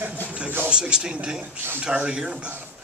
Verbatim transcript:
Take all sixteen teams. I'm tired of hearing about them.